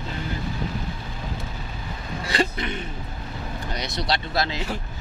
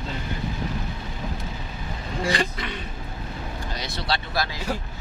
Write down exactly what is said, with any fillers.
Wis suka dukane.